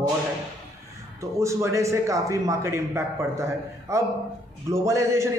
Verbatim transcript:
War है, तो उस वजह से काफ़ी मार्केट इम्पैक्ट पड़ता है। अब ग्लोबलाइजेशन